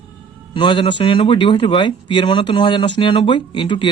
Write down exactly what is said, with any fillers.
নয় হাজার নশো নিরানব্বই ডিভাইডেড বাই পি এর মান তো নয় হাজার নশো নিরানব্বই ইন্টু টি